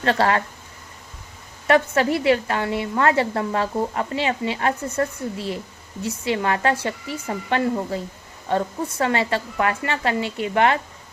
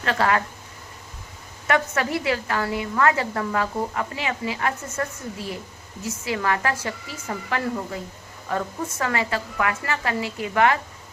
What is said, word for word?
प्रकार तब सभी देवताओं ने माँ जगदम्बा को अपने अपने अस्त्र शस्त्र दिए, जिससे माता शक्ति संपन्न हो गई और कुछ समय तक उपासना करने के बाद